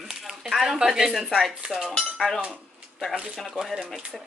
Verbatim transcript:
It's I don't put this inside, so I don't, like, I'm just gonna go ahead and mix it.